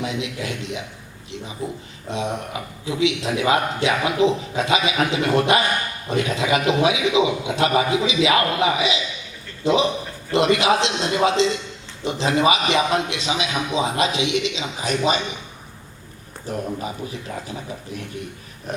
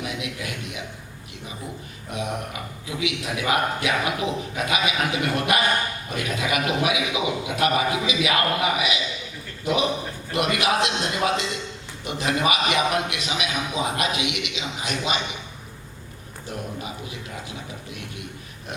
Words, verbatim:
मैंने कह दिया जी बाबू, क्योंकि धन्यवाद ज्ञापन तो कथा के अंत में होता है, अभी कथा का तो हुआ नहीं, तो कथा बाकी पूरी ब्याह होना है, तो तो अभी कहाँ से धन्यवाद दे? तो धन्यवाद ज्ञापन के समय हमको आना चाहिए, लेकिन हम खाए हुए आएंगे। तो हम बापू से प्रार्थना करते हैं कि